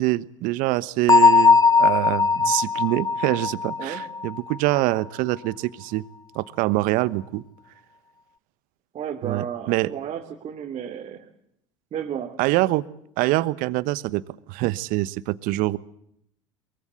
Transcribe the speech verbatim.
des, des gens assez euh, disciplinés, je sais pas. Ouais, Il y a beaucoup de gens euh, très athlétiques ici. En tout cas, à Montréal, beaucoup. ouais, Ouais. ben, Mais Montréal c'est connu, mais, mais bon. ailleurs au, ailleurs au Canada, ça dépend. C'est, c'est pas toujours.